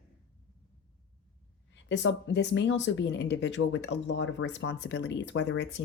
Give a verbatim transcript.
This, this may also be an individual with a lot of responsibilities, whether it's, you